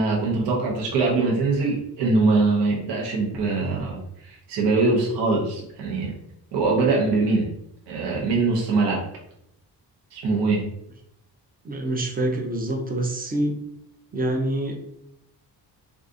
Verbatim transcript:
كنت متوقع التشكيلة قبل ما تنزل إنه ما, ما يبدأش بسيبايوس خالص يعني. هو بدأ بمين؟ آه، مين نص ملعب اسمه إيه؟ م- مش فاكر بالظبط، بس يعني